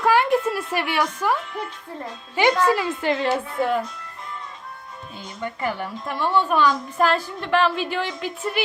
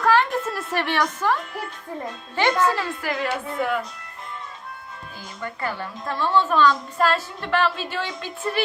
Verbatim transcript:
Hangisini seviyorsun? Hepsini. Hepsini mi seviyorsun? İyi bakalım. Tamam o zaman. Sen şimdi ben videoyu bitireyim.